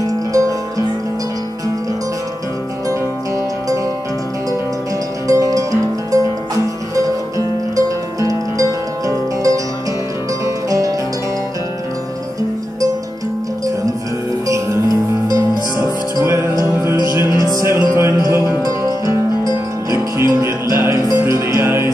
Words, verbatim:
seven point oh, looking at life through the eyes